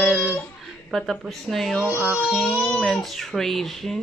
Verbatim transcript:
Patapos na yung aking menstruation.